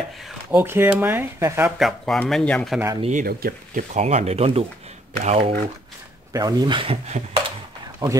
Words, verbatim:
โอเคไหมนะครับกับความแม่นยำขนาดนี้เดี๋ยวเก็บเก็บของก่อนเดี๋ยวโดนดุไปเอาไปเอานี้มาโอเค